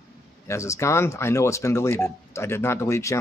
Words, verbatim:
As it's gone, I know it's been deleted. I did not delete channel